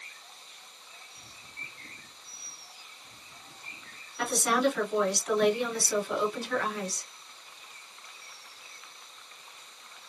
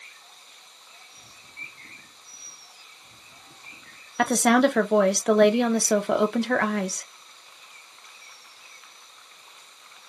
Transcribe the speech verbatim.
At the sound of her voice, the lady on the sofa opened her eyes.